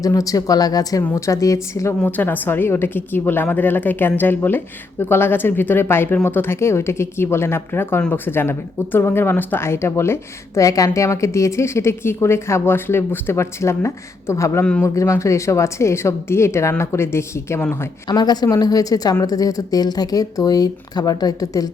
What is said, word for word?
একজন হচ্ছে কলা গাছের মোচা দিয়েছিল, মোচা না সরি ওটাকে কি বলে, আমাদের এলাকায় ক্যানজাইল বলে। ওই কলা গাছের ভিতরে পাইপের মতো থাকে, ওইটাকে কি বলেন আপনারা কমেন্ট বক্সে জানাবেন। উত্তরবঙ্গের মানুষ তো আইটা বলে। তো এক আন্টি আমাকে দিয়েছে, সেটা কি করে খাবো আসলে বুঝতে পারছিলাম না। তো ভাবলাম মুরগির মাংসের এসব আছে, এসব দিয়ে এটা রান্না করে দেখি কেমন হয়। আমার কাছে মনে হয়েছে চামড়াতে যেহেতু তেল থাকে তো এই খাবারটা একটু তেল